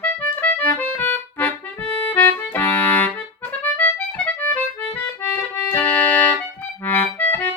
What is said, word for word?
(no speech)